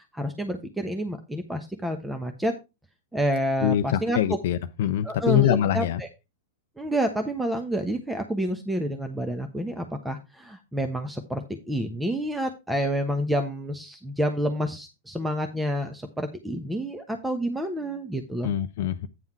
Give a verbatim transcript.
Harusnya berpikir ini ma ini pasti karena macet, eee, Di pasti kafe ngantuk gitu ya? Mhm, tapi heeh, enggak ngantuk malah ya? capek. Enggak, tapi malah enggak. Jadi kayak aku bingung sendiri dengan badan aku ini apakah memang seperti ini at eh, memang jam s jam lemas semangatnya seperti ini atau gimana gitu loh. Mmm, mhm.